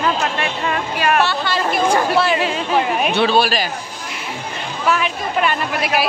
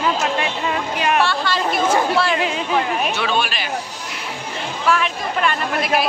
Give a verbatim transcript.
पता था क्या पहाड़ के ऊपर झूठ बोल रहे हैं, पहाड़ के ऊपर आना पड़ेगा।